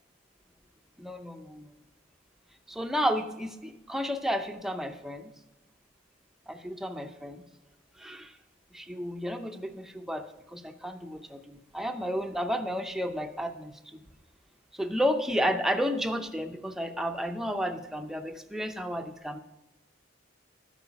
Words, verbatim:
No, no, no, no. So now it is consciously I filter my friends. I filter my friends. If you you're not going to make me feel bad because I can't do what you're doing. I have my own I've had my own share of like hardness too. So low key, I, I don't judge them because I, I I know how hard it can be. I've experienced how hard it can be.